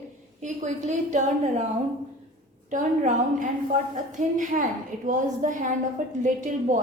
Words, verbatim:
He quickly turned around, turned round and caught a thin hand. It was the hand of a little boy.